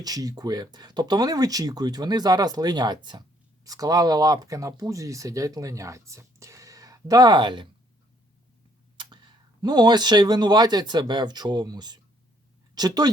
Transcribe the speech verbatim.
вичікує. Тобто вони вичікують, вони зараз леняться. Склали лапки на пузі і сидять леняться. Далі. Ну ось ще й винуватять себе в чомусь. Чи то